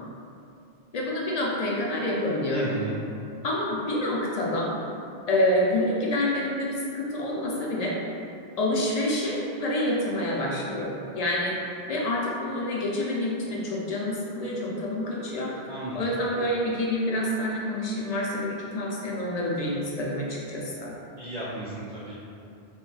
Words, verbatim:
Ve bunu bir noktaya kadar Hı yapabiliyorum. hı. Ama bir noktada, eee, günlük giderlerimde bir sıkıntı olmasa bile alışverişe parayı yatırmaya başlıyorum. Yani ve artık bunun önüne geçemediğim için de çok canım sıkılıyor, çok tadım kaçıyor. O yüzden böyle bir geleyim, biraz seninle konuşayım. Varsa bir iki tavsiyen onları duyayım istedim açıkçası. İyi yapmışsın tabii.